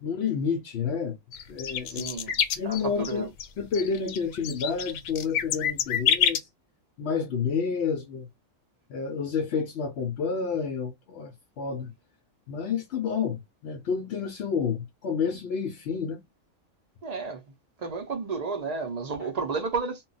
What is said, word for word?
no limite, né? É, Sim, tem uma hora vai perdendo a criatividade, ou vai perdendo interesse, mais do mesmo, é, os efeitos não acompanham, pô, é foda. Mas tá bom, né? Tudo tem o seu começo, meio e fim, né? É, foi bom enquanto durou, né? Mas o, o problema é quando eles